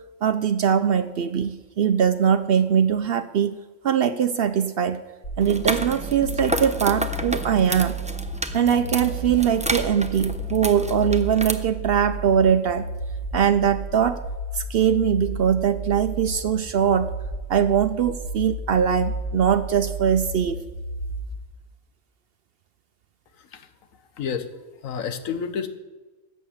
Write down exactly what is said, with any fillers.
or the job might be be. It does not make me too happy or like a satisfied, and it does not feel like a part who I am, and I can feel like a empty, bored, or even like a trapped over a time. And that thought scared me because that life is so short. I want to feel alive, not just for a safe. Yes, uh, stability